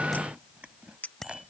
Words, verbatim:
(no speech)